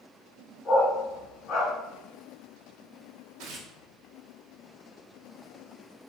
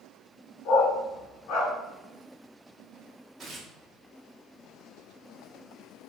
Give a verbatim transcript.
(no speech)